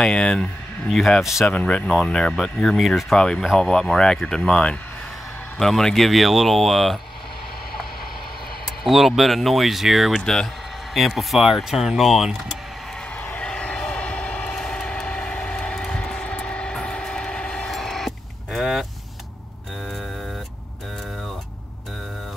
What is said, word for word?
And you have seven written on there, but your meter's probably a hell of a lot more accurate than mine. But I'm going to give you a little uh, a little bit of noise here with the amplifier turned on. Uh, uh, uh, uh.